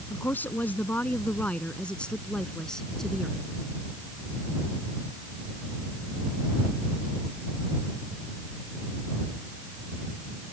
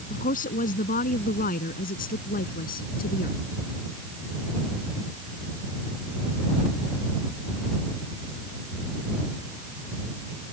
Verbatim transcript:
Of course, it was the body of the rider as it slipped lifeless to the earth.